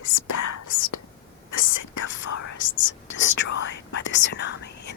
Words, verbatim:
is past. The Sitka forests destroyed by the tsunami in